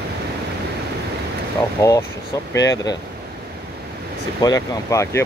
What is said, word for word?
Só rocha, só pedra. Você pode acampar aqui.